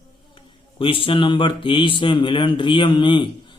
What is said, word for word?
question number तेईस है, मिलेंड्रियम में